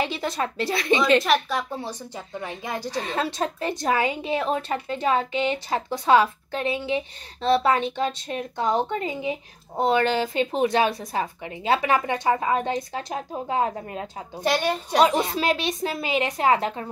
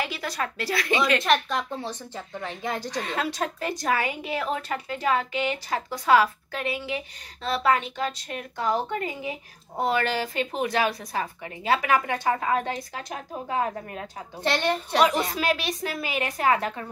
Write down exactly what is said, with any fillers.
तो छत पे जाएंगे और छत का आपको मौसम चेक करवाएंगे। आज चलिए हम छत पे जाएंगे और छत पे जाके छत को साफ करेंगे, पानी का छिड़काव करेंगे और फिर फूरजा उसे साफ करेंगे। अपना अपना छत, आधा इसका छत होगा आधा मेरा छत होगा और उसमें भी इसने मेरे से आधा करवा